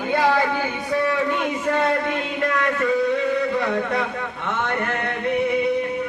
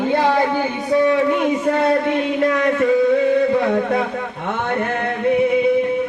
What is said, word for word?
यानी सोनी सदीना सेवता आरवे